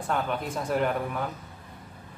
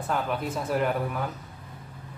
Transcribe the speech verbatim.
Sangat pagi, sang sore atau malam.